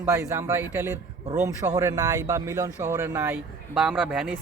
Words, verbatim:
ভাই যে আমরা ইটালির রোম শহরে নাই বা মিলন শহরে নাই বা আমরা ভ্যানিস